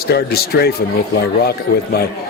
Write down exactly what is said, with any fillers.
Started to strafen with my rocket, with my